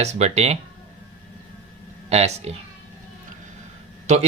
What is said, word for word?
S बटे S A. तो